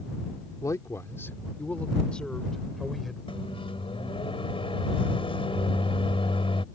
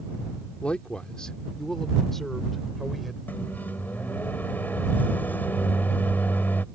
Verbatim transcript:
Likewise, you will have observed how we had